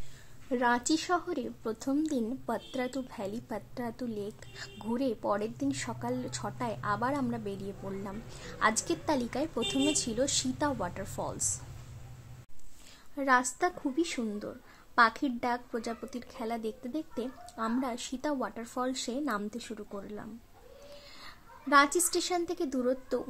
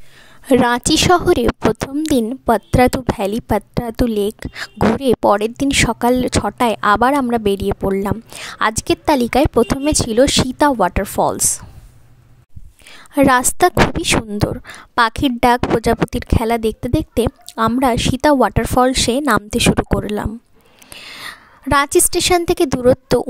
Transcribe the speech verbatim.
রাঁচি শহরে প্রথম দিন পাত্রাতু ভ্যালি পাত্রাতু লেক ঘুরে পরের দিন সকাল ছটায় আবার আমরা বেরিয়ে পড়লাম। আজকের তালিকায় প্রথমে ছিল সীতা ওয়াটারফলস। রাস্তা খুবই সুন্দর, পাখির ডাক প্রজাপতির খেলা দেখতে দেখতে আমরা সীতা ওয়াটারফলসে নামতে শুরু করলাম। রাঁচি স্টেশন থেকে দূরত্ব